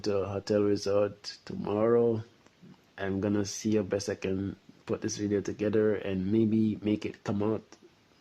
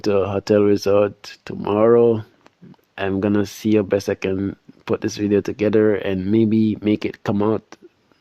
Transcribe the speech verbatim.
the hotel resort tomorrow. I'm gonna see how best I can put this video together and maybe make it come out